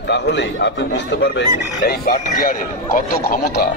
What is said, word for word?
তাহলেই আপনি বুঝতে পারবেন এই বাটকিয়ারের কত ক্ষমতা।